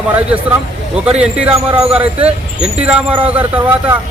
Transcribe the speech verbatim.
మనవి చేస్తున్నాం. ఒకరు ఎన్టీ రామారావు గారు అయితే ఎన్టీ రామారావు గారి తర్వాత